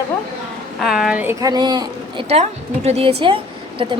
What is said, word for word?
আর এখানে এটা দুটো দিয়েছে, এটাতে